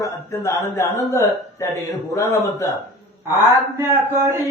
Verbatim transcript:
अत्यंत आनंद आनंद त्या ठिकाणी पुराणा म्हणतात. आज्ञा करी